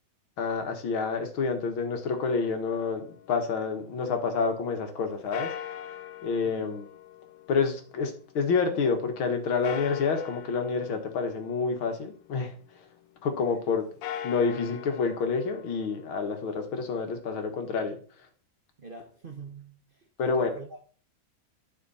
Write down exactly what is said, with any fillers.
a- hacia estudiantes de nuestro colegio no pasa, nos ha pasado como esas cosas, ¿sabes? Eh, pero es, es, es divertido porque al entrar a la universidad es como que la universidad te parece muy fácil, co- como por lo difícil que fue el colegio y a las otras personas les pasa lo contrario. Era. ¿Y Pero qué bueno, fue la